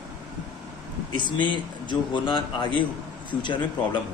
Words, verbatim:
इसमें जो होना आगे फ्यूचर में प्रॉब्लम